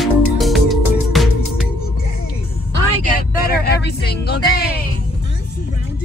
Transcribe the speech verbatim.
I get better every single day.